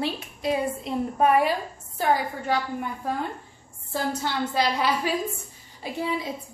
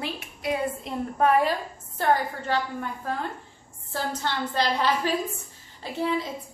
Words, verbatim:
Link is in the bio. Sorry for dropping my phone. Sometimes that happens. Again, it's